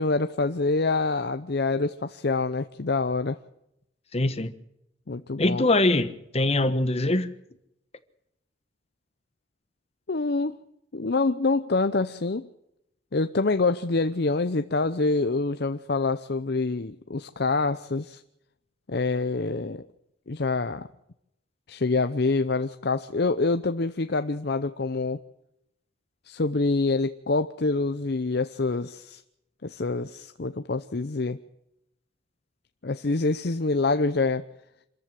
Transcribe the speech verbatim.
Eu era fazer a, a de aeroespacial, né? Que da hora. Sim, sim. Muito E bom. tu aí, tem algum desejo? Hum, não, não tanto assim. Eu também gosto de aviões e tal. Eu, eu já ouvi falar sobre os caças. é, já cheguei a ver vários caças. Eu, eu também fico abismado como sobre helicópteros e essas, essas, como é que eu posso dizer? Esses, esses milagres da,